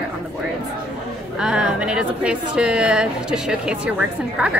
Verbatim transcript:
on the boards. Um, and it is a place to, to showcase your works in progress.